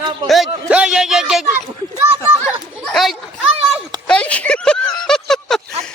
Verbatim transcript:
এই এই এই এই